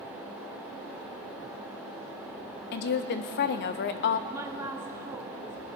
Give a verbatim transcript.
And you have been fretting over it all. My last